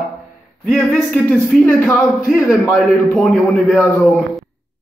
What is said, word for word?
Wie ihr wisst, gibt es viele Charaktere im My Little Pony Universum.